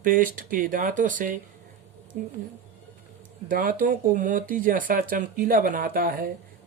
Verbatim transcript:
Paste के दांतों से दांतों को मोती जैसा चमकीला बनाता है।